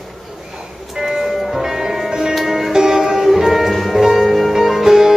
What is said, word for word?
(no speech)